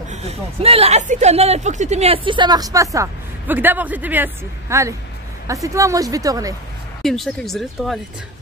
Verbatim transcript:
Non, là, assis-toi. Non, il faut que tu te mets assis, ça marche pas ça. Il faut que d'abord tu te mets assis. Allez, assis-toi, moi je vais tourner.